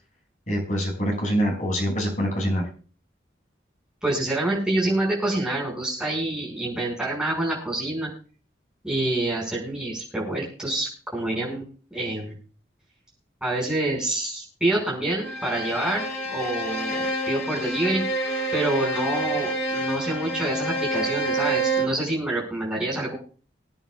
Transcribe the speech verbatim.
eh, pues se pone a cocinar o siempre se pone a cocinar. Pues sinceramente yo soy más de cocinar, me gusta ahí inventarme algo en la cocina y hacer mis revueltos, como dirían. eh, a veces pido también para llevar o pido por delivery, pero no, no sé mucho de esas aplicaciones, ¿sabes? No sé si me recomendarías algo.